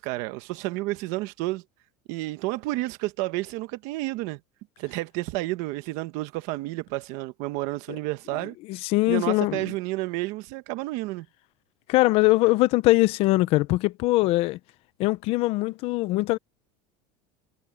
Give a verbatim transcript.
Cara, eu sou seu amigo esses anos todos. E então é por isso que talvez você nunca tenha ido, né? Você deve ter saído esses anos todos com a família, passeando, comemorando seu aniversário. E Sim, a sim, nossa festa não. junina mesmo, você acaba não indo, né? Cara, mas eu, vou eu vou tentar ir esse ano, cara, porque, pô, é, é um clima muito, muito